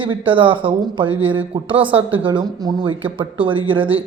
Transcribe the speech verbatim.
விட்டதாகவும் பல்வேறு குற்றச்சாட்டுகளும் முன்வைக்கப்பட்டு வருகிறது.